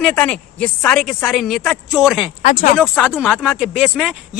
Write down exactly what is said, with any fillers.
नेता ने, ये सारे के सारे नेता चोर हैं। अच्छा। ये लोग साधु महात्मा के बेस में